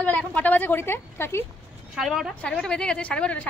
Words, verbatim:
এখন কটা বাজে ঘড়িতে কাকি? সাড়ে বারোটা সাড়ে বারোটা বেজে গেছে। সাড়ে বারোটা